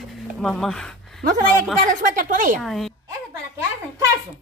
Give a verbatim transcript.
Mamá. ¿No se vaya a quitar el suéter todavía? Ay. Eso es para que hacen caso.